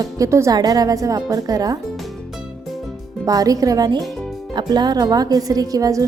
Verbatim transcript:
शक्यतो जाड्या रव्याचा वापर करा. बारीक रव्याने आपला रवा केसरी किंवा जो